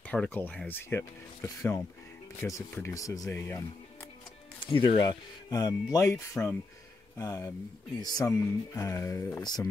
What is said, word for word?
particle has hit the film, because it produces a um, either a um, light from um, some uh, some